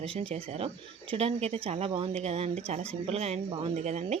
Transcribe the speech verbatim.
ప్రదర్శన చేశారు. చూడడానికి అయితే చాలా బాగుంది కదండి, చాలా సింపుల్గా అండ్ బాగుంది కదండి.